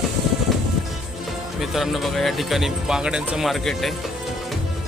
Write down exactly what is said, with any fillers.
मित्रांनो बघा, या ठिकाणी बांगड्यांचं मार्केट आहे.